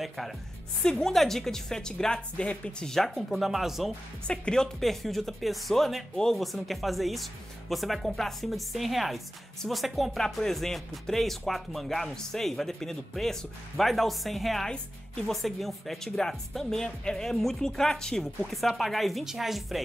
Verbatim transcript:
É, cara. Segunda dica de frete grátis, de repente já comprou na Amazon, você cria outro perfil de outra pessoa, né? Ou você não quer fazer isso, você vai comprar acima de cem reais. Se você comprar, por exemplo, três, quatro mangá, não sei, vai depender do preço, vai dar os cem reais e você ganha um frete grátis. Também é, é muito lucrativo, porque você vai pagar aí vinte reais de frete.